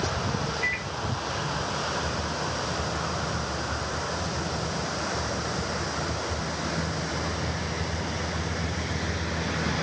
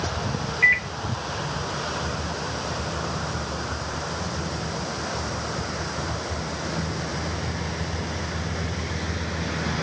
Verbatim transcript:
(no speech)